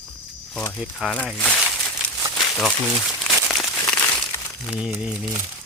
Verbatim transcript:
พอเห็ดขาหน้าอีกดอกนึงนี่นี่นี่